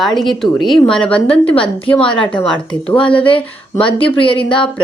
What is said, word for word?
ಗಾಳಿಗೆ ತೂರಿ ಮನ ಬಂದಂತೆ ಮದ್ಯ ಮಾರಾಟ ಮಾಡ್ತಿತ್ತು. ಅಲ್ಲದೆ ಮದ್ಯಪ್ರಿಯರಿಂದ